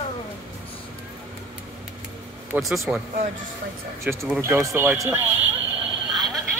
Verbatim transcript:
What's this one? Oh, it just lights up. Just a little ghost that lights up.